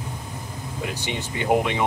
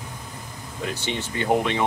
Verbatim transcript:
but it seems to be holding on.